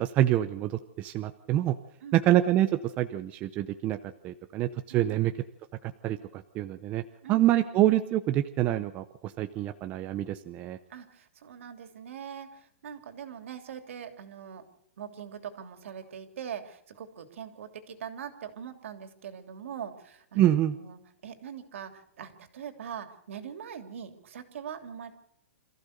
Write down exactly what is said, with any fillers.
た作業に戻ってしまっても、なうん。かなかね、ちょっと作業に集中できなかったりとかね、途中うん。眠気と戦ったりとかっていうのでね、うん。あんまり効率よくできてないのがここ最近やっぱ悩みですね。あ、そうなんですね。なんかでもね、そうやってあの、ウォーキングとかもされていて、すごく健康的だなって思ったんですけれども、あうんうん。の、え、何か、あ、例えば寝る前にお酒は飲ま